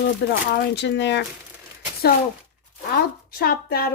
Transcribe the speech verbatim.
A little bit of orange in there. So I'll chop that